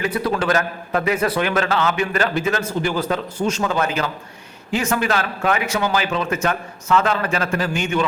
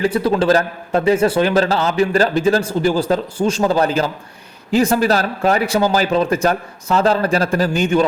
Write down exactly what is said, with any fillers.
വെളിച്ചത്ത് കൊണ്ടുവരാൻ തദ്ദേശ സ്വയംഭരണ ആഭ്യന്തര വിജിലൻസ് ഉദ്യോഗസ്ഥർ സൂക്ഷ്മത പാലിക്കണം. ഈ സംവിധാനം കാര്യക്ഷമമായി പ്രവർത്തിച്ചാൽ സാധാരണ ജനത്തിന് നീതി ഉറപ്പാക്കും.